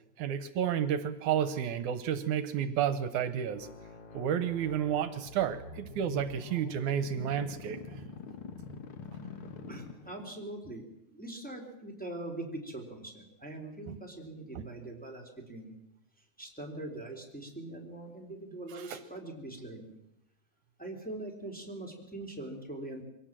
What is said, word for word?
And exploring different policy angles just makes me buzz with ideas. Where do you even want to start? It feels like a huge, amazing landscape. Absolutely. Let's start with a big picture concept. I am really fascinated by the balance between standardized testing and more individualized project based learning. I feel like there's so much potential in truly